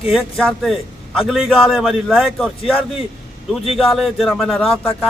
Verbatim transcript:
कि एक शर्त अगली गाल है मेरी लाइक और शेयर दी, दूजी गाल है जरा मैंने राबता